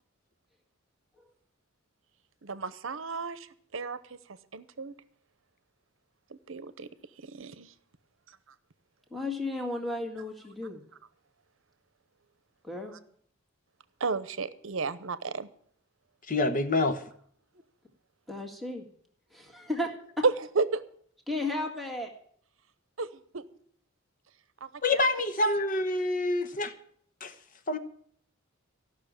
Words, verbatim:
The massage therapist has entered the building. Why she didn't want nobody to know what she do? Girl? Oh, shit. Yeah, my bad. She got a big mouth. I see. She can't help it. Like Will you buy me some snacks from